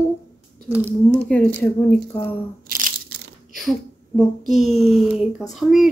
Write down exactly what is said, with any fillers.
저 몸무게를 재보니까 죽 먹기가 삼 일